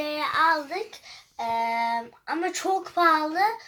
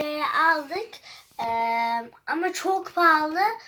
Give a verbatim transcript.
aldık. Ee, ama çok pahalı.